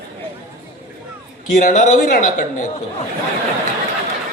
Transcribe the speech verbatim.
किराणा रवी राणाकडनं येतो.